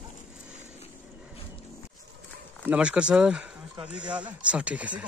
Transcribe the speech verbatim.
नमस्कार सर। नमस्कार जी, क्या हाल है? सब ठीक है सर।